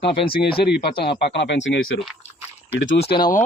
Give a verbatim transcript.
పక్కన ఫెన్సింగ్ వేసారు, ఈ పచ్చ పక్కన ఫెన్సింగ్ వేసారు. ఇటు చూస్తేనేమో